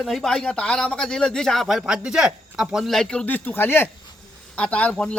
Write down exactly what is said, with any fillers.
નહીં બાઈ આ તાર આમાં જેલ દઈશ આ ફાટ દીશે આ ફોન લાઈટ કરું દઈશ તું ખાલી આ તાર ફોન